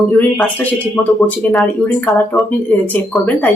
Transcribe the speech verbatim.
Urine পাসটা সে ঠিক মতো করছে কিনা আর ইউরিন কালারটাও আপনি চেক করবেন। তাই